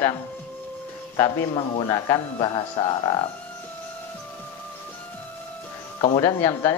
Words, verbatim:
tapi menggunakan bahasa Arab. Kemudian yang bertanya,